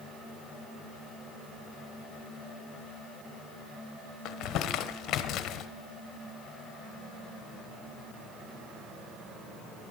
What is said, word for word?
(no speech)